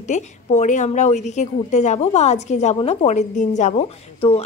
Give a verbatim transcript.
পরে আমরা ওইদিকে ঘুরতে যাব, বা আজকে যাব না, পরের দিন যাব। তো